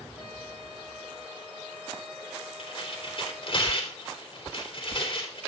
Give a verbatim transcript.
(no speech)